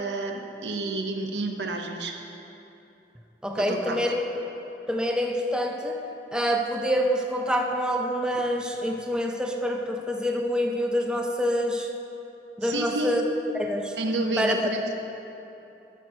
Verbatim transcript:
uh, e, e em paragens. Ok, também, também era importante uh, podermos contar com algumas influências para, para fazer o envio das nossas das sim, nossas sim. Sem dúvida. Para...